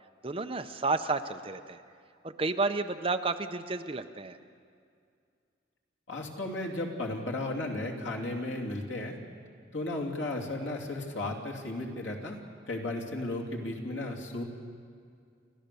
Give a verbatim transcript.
दोनों ना साथ-साथ चलते रहते हैं और कई बार ये बदलाव काफ़ी दिलचस्प भी लगते हैं। वास्तव में जब परंपरा और ना नए खाने में मिलते हैं तो ना उनका असर ना सिर्फ स्वाद तक सीमित नहीं रहता। कई बार इससे ना लोगों के बीच में ना सूप